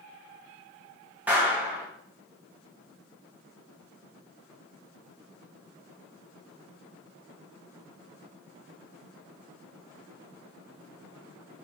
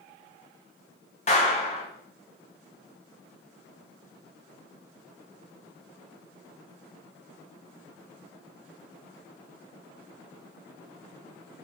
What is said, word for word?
(no speech)